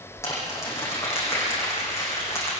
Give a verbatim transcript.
(no speech)